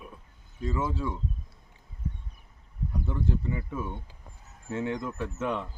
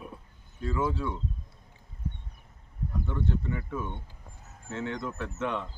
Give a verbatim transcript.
ఈరోజు అందరూ చెప్పినట్టు నేనేదో పెద్ద